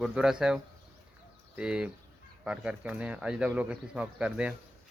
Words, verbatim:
ਗੁਰਦੁਆਰਾ ਸਾਹਿਬ ਤੇ ਪਾਠ ਕਰਕੇ ਆਉਂਦੇ ਹਾਂ। ਅੱਜ ਦਾ ਵਲੋਗ ਇੱਥੇ ਸਮਾਪਤ ਕਰਦੇ ਹਾਂ।